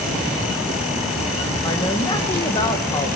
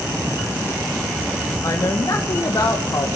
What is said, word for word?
I know nothing about politics.